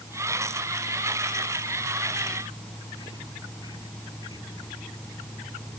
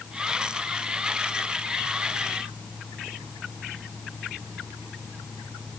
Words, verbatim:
(no speech)